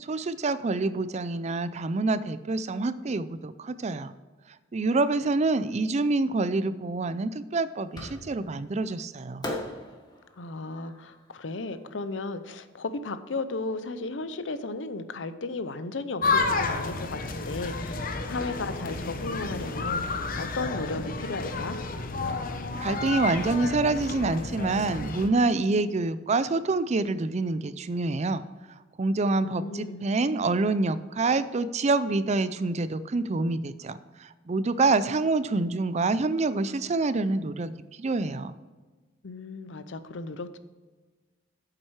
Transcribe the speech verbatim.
소수자 권리 보장이나 다문화 대표성 확대 요구도 커져요. 또 유럽에서는 이주민 권리를 보호하는 특별법이 실제로 만들어졌어요. 아, 그래. 그러면 법이 바뀌어도 사실 현실에서는 갈등이 완전히 없어지진 않을 것 같은데, 사회가 잘 적응하려면 어떤 노력이 필요할까? 갈등이 완전히 사라지진 않지만 문화 이해 교육과 소통 기회를 늘리는 게 중요해요. 공정한 법 음, 집행, 언론 역할, 또 지역 리더의 중재도 큰 도움이 되죠. 모두가 상호 존중과 협력을 실천하려는 노력이 필요해요. 음, 맞아. 그런 노력